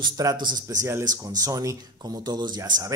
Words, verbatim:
tratos especiales con Sony, como todos ya saben.